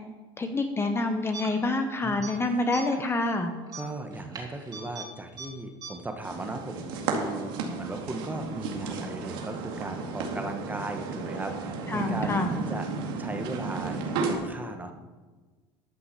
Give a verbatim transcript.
เทคนิคแนะนำยังไงบ้างคะแนะนำมาได้เลยค่ะก็อย่างแรกก็คือว่าจากที่ผมสอบถามมาเนาะผมดูเหมือนว่าคุณก็มีงานอดิเรกก็คือการออกกำลังกายถูกไหมครับในการค่ะที่ๆจะใช้เวลาให้คุ้มค่าเนาะ